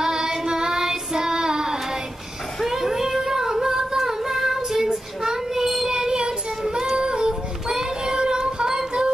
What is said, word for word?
By my side. When you don't move the mountains, I'm needing you to move. When you don't part the